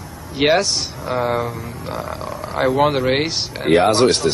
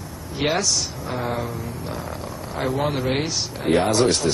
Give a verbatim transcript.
Ja, so ist es.